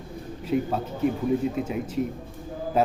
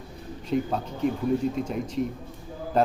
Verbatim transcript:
সেই পাখিকে ভুলে যেতে চাইছি।